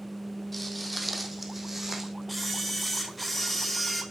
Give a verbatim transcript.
(no speech)